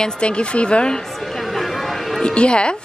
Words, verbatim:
And dengue fever? You have?